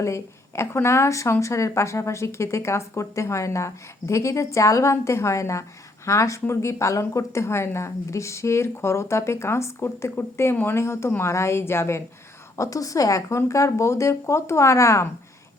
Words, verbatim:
বলে এখন আর সংসারের পাশাপাশি খেতে কাজ করতে হয় না, ঢেকিতে চাল বানতে হয় না, হাঁস মুরগি পালন করতে হয় না। গ্রীষ্মের খরতাপে কাজ করতে করতে মনে হতো মারাই যাবেন, অথচ এখনকার বউদের কত আরাম।